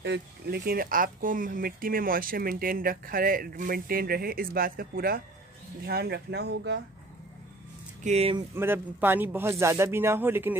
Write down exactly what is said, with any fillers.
लेकिन आपको मिट्टी में मॉइस्चर मेंटेन रखा रहे मेंटेन रहे इस बात का पूरा ध्यान रखना होगा कि मतलब पानी बहुत ज़्यादा भी ना हो लेकिन